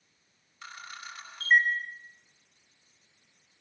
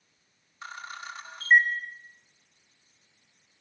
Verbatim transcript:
(no speech)